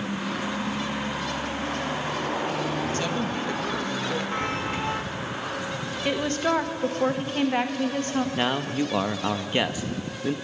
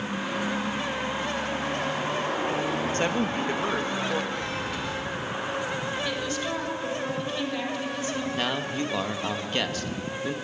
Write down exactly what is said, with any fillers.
Seven? Good word. It was dark before he came back to his home. Now you are our guest.